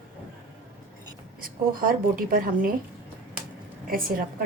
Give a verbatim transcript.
इसको हर बोटी पर हमने ऐसे रख कर